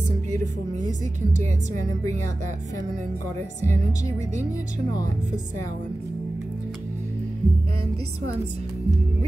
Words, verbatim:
Some beautiful music and dance around and bring out that feminine goddess energy within you tonight for Samhain. And this one's